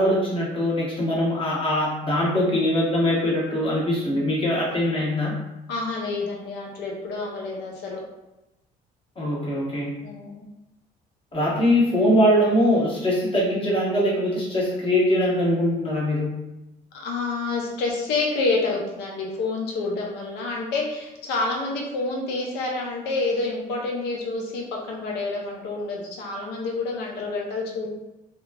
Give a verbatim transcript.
వచ్చినట్టు నెక్స్ట్ మనం ఆహ్, ఆహ్, దాంట్లోకి నిమగ్నం అయిపోయినట్టు అనిపిస్తుంది. మీకు అట్లేమైనా అయిందా? అహా! లేదండి. అట్లా ఎప్పుడూ అవ్వలేదసలు. ఓకే. ఓకే. హ్మ్. రాత్రి ఫోను వాడడము స్ట్రెస్ తగ్గించడానికా? లేకపోతే స్ట్రెస్ క్రియేట్ చేయడానికి అనుకుంటున్నారా మీరు? ఆహ్, స్ట్రెస్సే క్రియేట్ అవుతదండి ఫోను చూడడం వల్ల. అంటే చాలామంది ఫోను తీశారా అంటే ఏదో ఇంపార్టెంట్‌వి చూసి పక్కన పడేయడం అంటూ ఉండదు. చాలామంది గూడా గంటలు గంటలు చూ